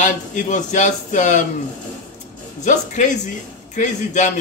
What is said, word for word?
and it was just um, just crazy, crazy damage.